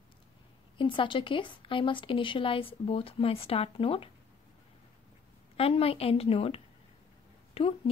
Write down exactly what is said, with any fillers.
In such a case, I must initialize both my start node and my end node to